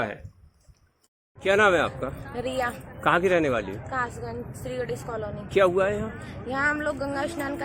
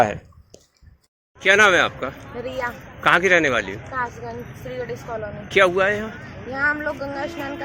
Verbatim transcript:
है। क्या नाम है आपका? रिया। कहाँ की रहने वाली हो? कासगंज श्री गणेश कॉलोनी। क्या हुआ है यहाँ? यहाँ हम लोग गंगा स्नान